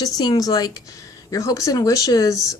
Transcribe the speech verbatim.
just seems like your hopes and wishes